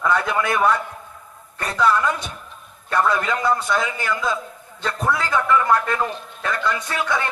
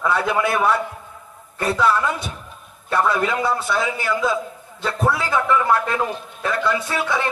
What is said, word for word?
અને આજે મને એ વાત કહેતા આનંદ છે કે આપણા વિરમગામ શહેરની અંદર જે ખુલ્લી ગટર માટેનું એને કન્સીલ કરી